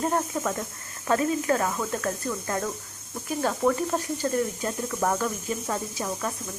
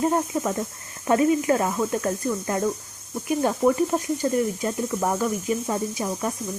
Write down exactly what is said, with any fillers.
రాసిన పద పదివింట్లో రాహుతో కలిసి ఉంటాడు. ముఖ్యంగా పోటీ పరీక్షలు చదివే విద్యార్థులకు బాగా విజయం సాధించే అవకాశం ఉంది.